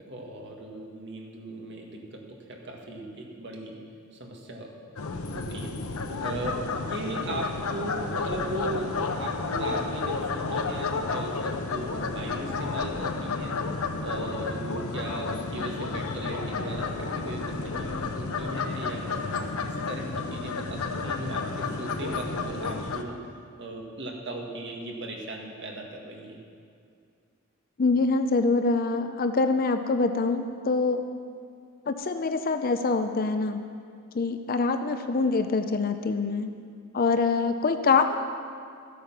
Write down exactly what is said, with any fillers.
और नींद में दिक्कत तो ख़ैर काफ़ी एक बड़ी समस्या होती है। अ, ये आपको मतलब आप रात में जब सोते हैं तब मोबाइल इस्तेमाल करती हैं और क्या उसकी वजह से मेंटल हेल्थ पर काफ़ी देर तक नहीं सोती हैं या कुछ इस तरह की चीज़ें बता सकती हैं जो आपके सोते वक़्त आपको अ, लगता हो कि ये ये परेशानी पैदा कर रही है? जी हाँ, ज़रूर अ, अगर मैं आपको बताऊँ तो अक्सर मेरे साथ ऐसा होता है ना कि रात में फ़ोन देर तक चलाती हूँ मैं और अ, कोई काम